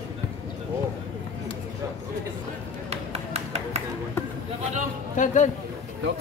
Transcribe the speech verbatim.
Ten, ten.